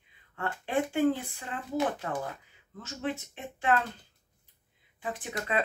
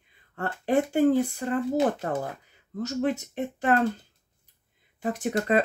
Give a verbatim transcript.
А это не сработало. Может быть, это тактика